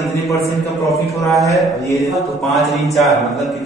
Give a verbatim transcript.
कितने परसेंट का प्रॉफिट हो रहा है, ये देखो तो पांच री चार मतलब